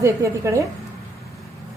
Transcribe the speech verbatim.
येते तिकडे